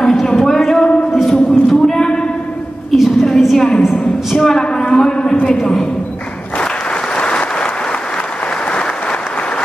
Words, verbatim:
nuestro pueblo, de su cultura y sus tradiciones. Llévala con amor y respeto.